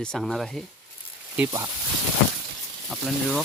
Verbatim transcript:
सांगणार आहे हे पहा. आपला निळवा